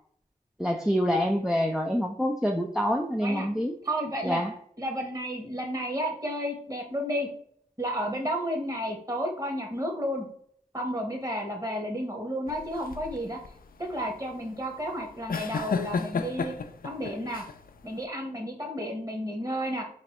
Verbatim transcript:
Là chiều là em về rồi, em không có chơi buổi tối nên em không biết. Thôi vậy dạ. là là lần này lần này á chơi đẹp luôn đi, là ở bên đó nguyên ngày, tối coi nhạc nước luôn, xong rồi mới về, là về là đi ngủ luôn đó chứ không có gì đó. Tức là cho mình cho kế hoạch là ngày đầu là mình đi tắm biển nè, mình đi ăn, mình đi tắm biển, mình nghỉ ngơi nè,